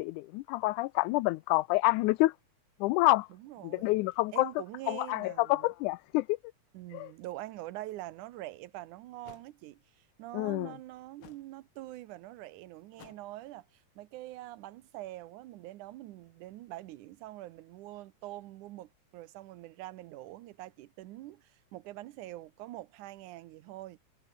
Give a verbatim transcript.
địa điểm tham quan thắng cảnh là mình còn phải ăn nữa chứ, đúng không? Đúng rồi. Được đi mà không có Em sức, cũng không có nghe ăn thì sao có là sức nhỉ? ừ, đồ ăn ở đây là nó rẻ và nó ngon á chị. Nó nó Ừ. nó nó tươi và nó rẻ nữa. Nghe nói là mấy cái à, bánh xèo á, mình đến đó mình đến bãi biển xong rồi mình mua tôm, mua mực rồi xong rồi mình ra mình đổ, người ta chỉ tính một cái bánh xèo có một hai ngàn gì thôi.